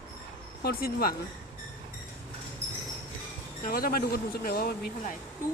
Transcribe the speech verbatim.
โคตรสิ้นหวังเราก็จะมาดูกันดูสักหน่อยว่ามันมีเท่าไหร่